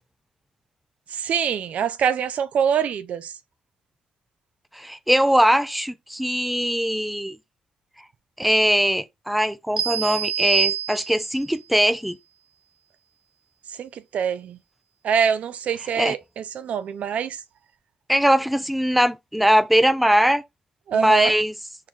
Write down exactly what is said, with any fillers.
Sim, as casinhas são coloridas. Eu acho que é. Ai, qual que é o nome? É, acho que é Cinque Terre. Cinque Terre. É, eu não sei se É, é esse o nome, mas. é que ela fica assim na, na beira-mar, Aham. mas